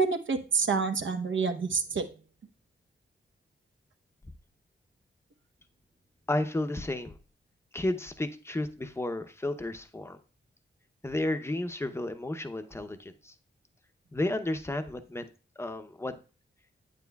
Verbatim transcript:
even if it sounds unrealistic. I feel the same. Kids speak truth before filters form. Their dreams reveal emotional intelligence. They understand what meant um, what